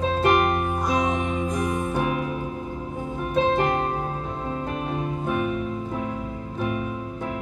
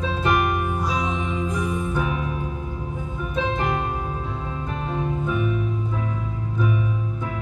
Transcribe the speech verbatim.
(no speech)